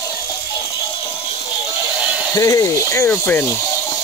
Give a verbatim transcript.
Hey, airplane.